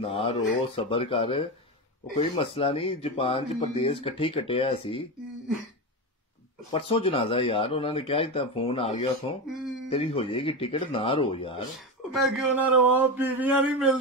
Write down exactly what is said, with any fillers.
ना रो सबर कर कोई मसला नहीं जापान च परदेस कट्ठे ही कटिया सी परसों जनाजा यार उन्होंने क्या दिता फोन आ गया उथों तेरी हो जाएगी टिकट ना रो यार मैं क्यों ना रोवां बीवियां नहीं मिल